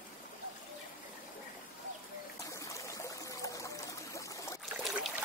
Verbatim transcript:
(no speech)